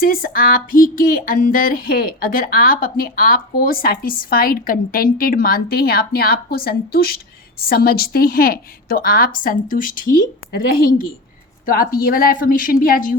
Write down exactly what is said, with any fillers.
Success आप ही के अंदर है। अगर आप अपने आप को सेटिस्फाइड, कंटेंटेड मानते हैं, अपने आप को संतुष्ट समझते हैं, तो आप संतुष्ट ही रहेंगे। तो आप ये वाला एफर्मेशन भी आज